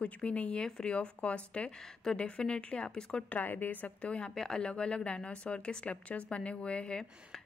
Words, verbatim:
कुछ भी नहीं है, फ्री ऑफ कॉस्ट है, तो डेफिनेटली आप इसको ट्राई दे सकते हो। यहाँ पे अलग अलग डायनासोर के स्कल्पचर्स बने हुए हैं